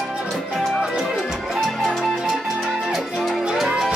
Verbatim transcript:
(no speech)